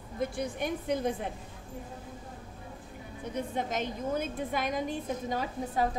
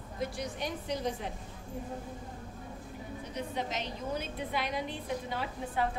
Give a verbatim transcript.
which is in silver zed. So this is a very unique design, only, so do not miss out